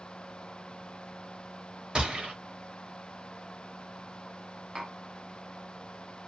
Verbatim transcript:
(no speech)